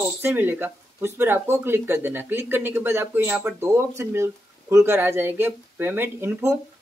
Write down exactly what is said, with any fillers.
Option मिलेगा उस पर आपको क्लिक कर देना। क्लिक करने के बाद आपको यहाँ पर दो ऑप्शन मिल खुलकर आ जाएंगे, पेमेंट इन्फो